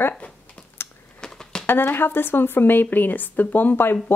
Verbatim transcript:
And then I have this one from Maybelline. It's the one by